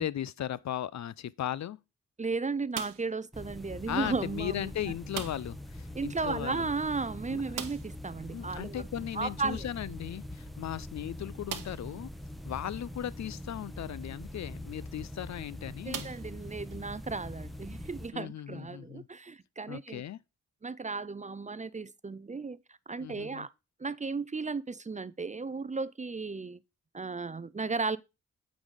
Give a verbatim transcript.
మీరే తీస్తారా పావ్ ఆహ్, ఛీ పాలు? లేదండి. నాకేడొస్తదండి అది. ఆ! మా అంటే అమ్మ మీరంటే ఉంటారు. ఇంట్లో వాళ్ళు. ఇంట్లో ఇంట్లో వాళ్ళా? వాళ్ళు. ఆ! ఆ! మేమే మేమే తీస్తామండి హ్మ్. పాలు అంటే మొత్తం. కొన్ని మా నేను పాలే. చూసానండి. మా స్నేహితులు కూడా ఉంటారు. వాళ్ళు కూడా తీస్తా ఉంటారండి. అందుకే మీరు తీస్తారా ఏంటి అని. లేదండి. లేదు. నాకు రాదండి. నాకు రాదు. హుహుహుహుహు. కానీ ఓకే. నాకు రాదు. మా అమ్మనే తీస్తుంది. అంటే హుహుహు. ఆహ్, నాకేం ఫీల్ అనిపిస్తుందంటే ఊర్లోకి ఆహ్, నగరాలు